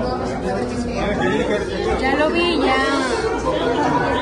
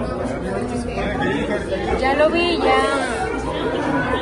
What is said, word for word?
Ya lo vi, ya.